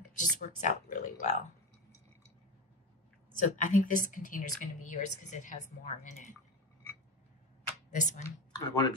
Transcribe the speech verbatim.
It just works out really well. So I think this container is going to be yours because it has more in it. This one. I wanted